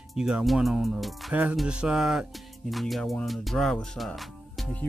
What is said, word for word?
You got one on the passenger side, and then you got one on the driver's side. If you